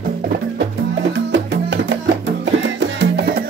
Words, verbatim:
(no speech)